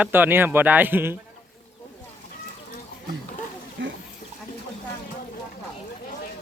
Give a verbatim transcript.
ตอนนี้ครับบ่ได้